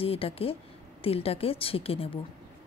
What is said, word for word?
এটাকে তেলটাকে ছেঁকে নেব।